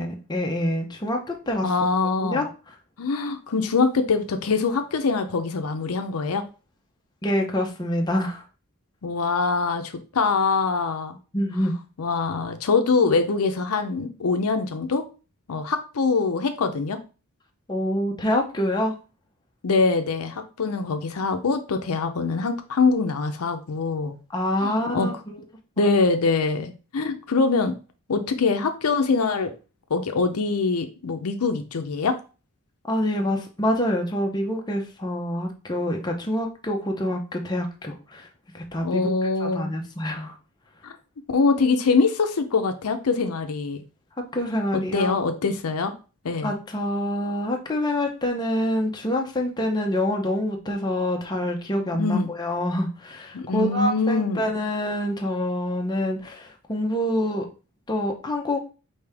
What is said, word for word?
예, 예, 중학교 때 아, 갔었거든요. 그럼 중학교 때부터 계속 학교 생활 거기서 마무리한 거예요? 예, 그렇습니다. 와, 좋다. 와, 저도 외국에서 한 오 년 정도? 어, 학부 했거든요. 오, 대학교요? 네, 네. 학부는 거기서 하고, 또 대학원은 한, 한국 나와서 하고, 어, 아, 그- 그러셨구나. 네, 네. 그러면 어떻게 학교 생활, 거기 어디, 뭐, 미국 이쪽이에요? 아, 네, 맞, 맞아요. 저 미국에서 학교, 그러니까 중학교, 고등학교, 대학교 이렇게 다 미국에서 어, 다녔어요. 어, 되게 재밌었을 것 같아, 학교 생활이. 학교 어때요? 생활이요? 어땠어요? 네. 아, 저 학교 생활 때는 중학생 때는 영어를 너무 못해서 잘 기억이 안 음, 나고요. 고등학생 음, 때는 저는 공부 또 한국